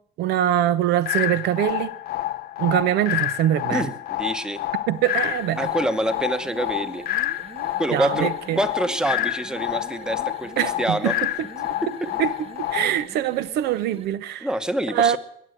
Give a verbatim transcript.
Una colorazione per capelli? Un cambiamento fa sempre bene. Dici? Eh Ah, beh, quello a malapena c'ha i capelli. Quello già, quattro, perché? quattro sciabbi ci sono rimasti in testa a quel cristiano. Sei una persona orribile. No, se no gli posso... Eh,